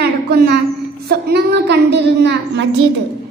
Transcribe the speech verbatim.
നടക്കുന്ന സ്വപ്നങ്ങൾ കണ്ടിരുന്ന മജീദ്.